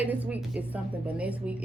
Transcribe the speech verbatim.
This week is something, but next week